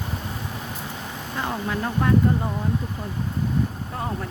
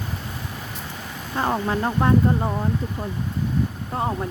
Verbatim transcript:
ถ้าออกมานอกบ้านก็ร้อนทุกคนก็ออกมา